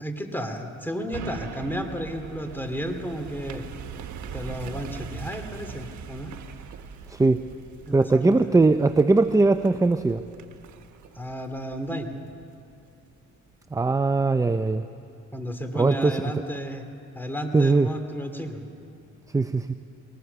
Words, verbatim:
Es que está, según yo está, cambiar por ejemplo Toriel como que te lo one-shotear, parece, ¿o no? Sí, pero ¿hasta qué parte, hasta qué parte llegaste al genocida? A la de Undyne. Ah, ya, ya, ya. Cuando se pone oh, adelante, adelante sí, del sí. monstruo chico. Sí, sí, sí.